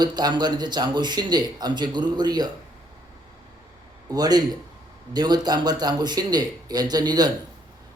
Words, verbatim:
कामगार नेते चांगो शिंदे आमचे गुरुवर्य वडील दिवंगत कामगार चांगो शिंदे यांचं निधन